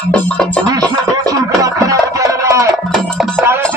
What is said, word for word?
दृश्य देखील खराब झालेला आहे.